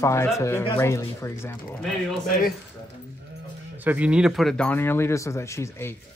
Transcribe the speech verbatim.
five to Rayleigh, for example. Maybe we'll see. So if you need to put a Dawn in your leader so that she's eight.